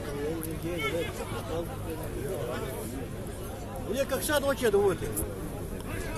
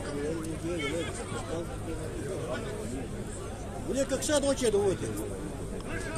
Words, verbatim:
Мне как сад вообще доводит.